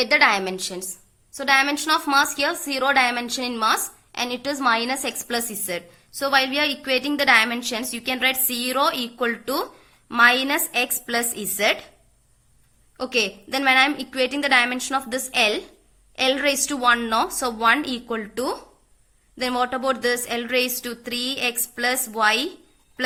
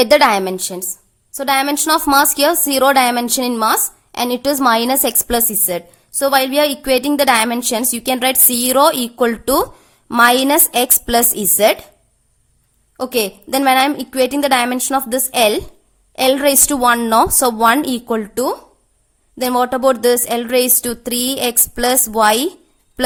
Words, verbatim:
the dimensions. So dimension of mass here, zero dimension in mass, and it is minus x plus z. So while we are equating the dimensions, you can write zero equal to minus x plus z. Okay, then when I am equating the dimension of this L, L raised to one now, so one equal to, then what about this L raised to three x plus y